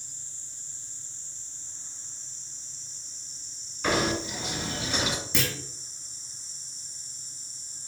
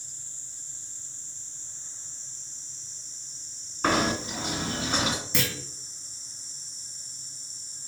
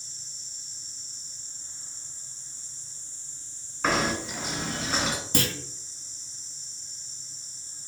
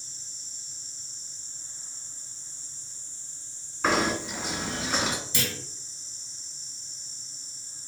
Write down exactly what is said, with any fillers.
(no speech)